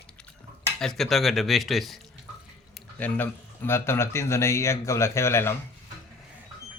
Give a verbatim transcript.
আজকে তরকারিটা বেস্ট হয়েছে। ভাত আমরা তিনজনে এক গাবলা খেয়ে ফেলাইলাম।